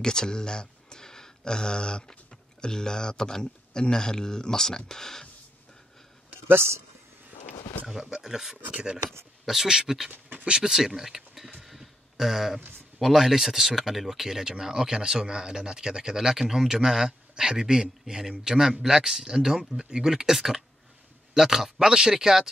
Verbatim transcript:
حقت ال ال طبعا انه المصنع. بس لف كذا لف. بس وش بت وش بتصير معك؟ آه والله ليس تسويقا للوكيل يا جماعه، اوكي انا اسوي معه اعلانات كذا كذا، لكن هم جماعه حبيبين يعني، جماعه بالعكس عندهم يقول لك اذكر لا تخاف. بعض الشركات